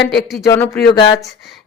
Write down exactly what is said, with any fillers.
একটি জনপ্রিয় গাছ।